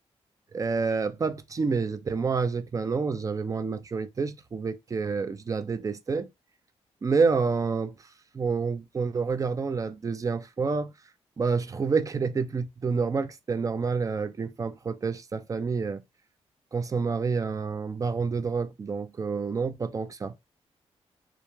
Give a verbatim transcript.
Euh, pas petit, mais j'étais moins âgé que maintenant, j'avais moins de maturité, je trouvais que je la détestais. Mais euh, en, en le regardant la deuxième fois, bah, je trouvais qu'elle était plutôt normale, que c'était normal euh, qu'une femme protège sa famille euh, quand son mari est un baron de drogue. Donc, euh, non, pas tant que ça.